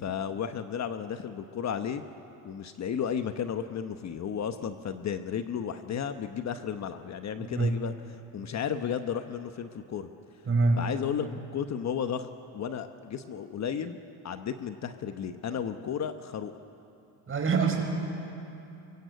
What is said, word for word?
ف واحنا بنلعب انا داخل بالكرة عليه ومش لاقي له اي مكان اروح منه فيه، هو اصلا فدان رجله لوحدها بتجيب اخر الملعب، يعني يعمل كده يجيبها ومش عارف بجد اروح منه فين في الكوره. تمام. فعايز اقول لك من كتر ما هو ضخم وانا جسمه قليل عديت من تحت رجليه انا والكوره خروق. ايوه اصلا